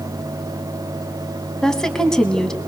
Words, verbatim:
Thus it continued